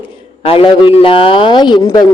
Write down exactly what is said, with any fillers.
அளவில்லா இன்பங்கள்